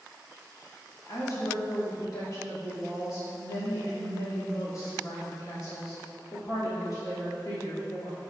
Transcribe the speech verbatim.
As were for the protection of the walls, many and many moats surrounded the castles, the part in which they are figured form.